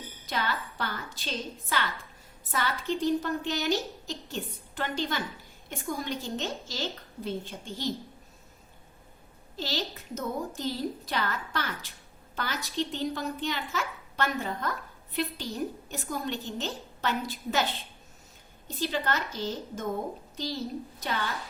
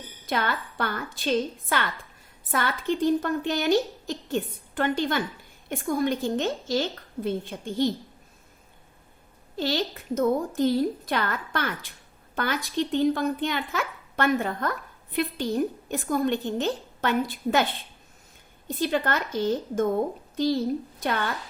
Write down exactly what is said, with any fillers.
चार, पाँच, छः, सात, सात की तीन पंक्तियां यानी इक्कीस, ट्वेंटी वन। इसको हम लिखेंगे एक विंशति ही। एक, दो, तीन, चार, पाँच, पाँच की तीन पंक्तियां अर्थात पंद्रह, फिफ्टीन। इसको हम लिखेंगे पंचदश। इसी प्रकार एक, दो, तीन, चार,